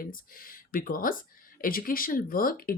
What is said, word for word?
because educational work